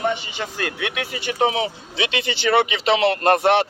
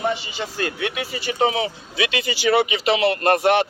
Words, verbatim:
Наші часи, дві тисячі років тому назад